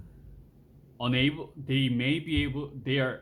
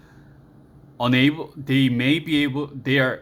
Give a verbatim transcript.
unable they may be able they are